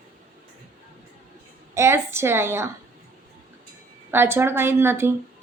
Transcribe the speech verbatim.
S છે અહીંયા, પાછળ કંઈ જ નથી.